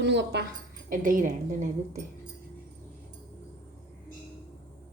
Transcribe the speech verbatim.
ਉਹਨੂੰ ਆਪਾਂ ਇੱਦਾਂ ਹੀ ਰਹਿਣ ਦੇਣਾ ਇਹਦੇ ਉੱਤੇ।